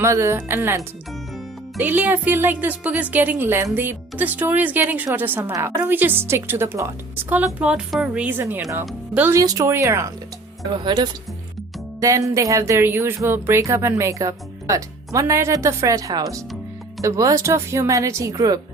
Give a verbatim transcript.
Mother, and Lantern. Lately, I feel like this book is getting lengthy, but the story is getting shorter somehow. Why don't we just stick to the plot? It's called a plot for a reason, you know. Build your story around it. Ever heard of it? Then they have their usual breakup and makeup. But one night at the frat house, the worst of humanity group